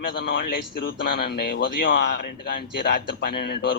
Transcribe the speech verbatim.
మీద ఉన్న వాళ్ళు లేచి తిరుగుతున్నానండి. ఉదయం ఆరింటి కాంచి రాత్రి పన్నెండింటి వరకు